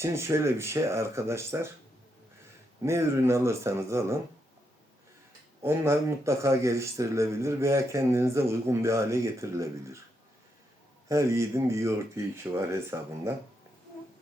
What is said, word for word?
Şimdi şöyle bir şey arkadaşlar. Ne ürün alırsanız alın. Onlar mutlaka geliştirilebilir veya kendinize uygun bir hale getirilebilir. Her yiğidin bir yoğurt yiyişi var hesabından.